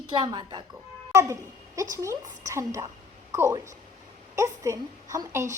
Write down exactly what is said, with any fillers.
शीतला माता को। भाद्री which means ठंडा, कोल्ड। इस दिन हम